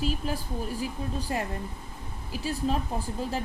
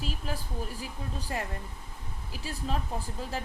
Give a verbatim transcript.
three plus four is equal to seven, it is not possible that